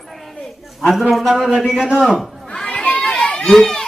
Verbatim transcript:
అందరూ ఉన్నారా రెడీగాను?